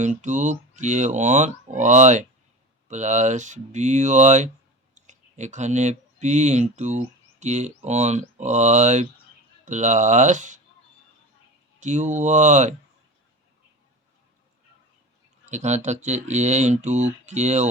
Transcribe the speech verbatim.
into k one Y plus by, এখানে P into k one Y plus Q Y, এখানে থাকছে এ into k